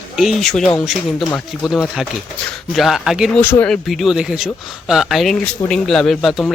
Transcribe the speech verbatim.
এই সোজা অংশে কিন্তু মাতৃ প্রতিমা থাকে। যা আগের বছর ভিডিও দেখেছো আয়রন গেট স্পোর্টিং ক্লাবের বা তোমরা